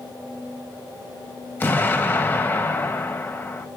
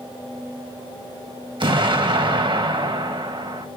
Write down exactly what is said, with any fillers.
(no speech)